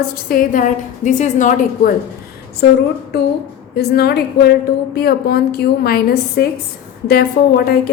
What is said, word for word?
First say that this is not equal. So root two is not equal to p upon q minus six. Therefore what I can